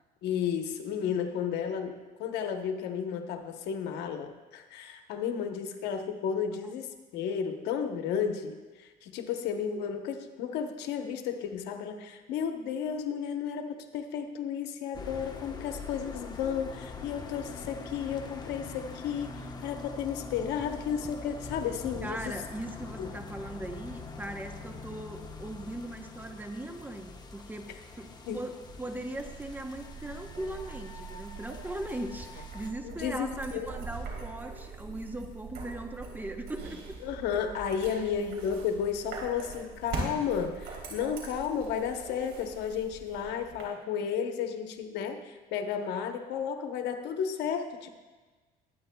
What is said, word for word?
Isso, menina, quando ela, quando ela viu que a minha irmã estava sem mala, a minha irmã disse que ela ficou no desespero tão grande que, tipo assim, a minha irmã nunca, nunca tinha visto aquilo, sabe? Ela, meu Deus, mulher, não era para tu ter feito isso e agora como que as coisas vão? E eu trouxe isso aqui, e eu comprei isso aqui, era para ter me esperado, que não sei o que, sabe assim? Cara, isso que você tá falando aí, parece que eu tô ouvindo uma história da minha mãe, porque po- poderia ser minha mãe tranquilamente, entendeu? Tranquilamente. Desesperada pra me Desespero. mandar o pote, o isopor com feijão tropeiro. Aham. Aí a minha irmã pegou e só falou assim: calma, não, calma, vai dar certo. É só a gente ir lá e falar com eles, a gente, né, pega a mala e coloca, vai dar tudo certo. Tipo,